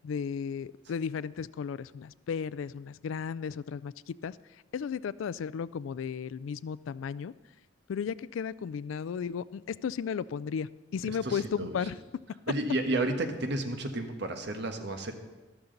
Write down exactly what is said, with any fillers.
de, de diferentes colores, unas verdes, unas grandes, otras más chiquitas. Eso sí trato de hacerlo como del mismo tamaño, pero ya que queda combinado, digo, "Mm, esto sí me lo pondría". Y sí me he Esto sí puesto un par. todos. Oye, y, y ahorita que tienes mucho tiempo para hacerlas o hace